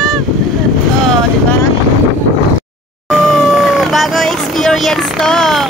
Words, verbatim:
Oh, diba? Bagong experience to.